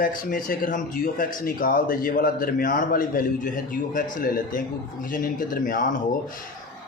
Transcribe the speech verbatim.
fax में से अगर हम जियो फैक्स निकाल दें, ये वाला दरमियान वाली वैल्यू जो है जियो फैक्स ले लेते हैं, कोई फंक्शन इनके दरमियान हो